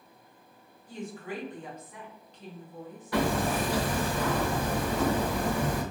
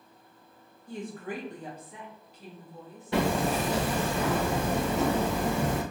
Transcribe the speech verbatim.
He is greatly upset, came the voice.